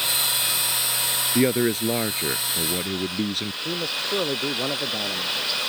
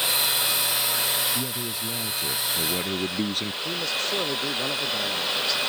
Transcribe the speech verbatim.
The other is larger for what he would lose in... He must surely be one of the dynamites.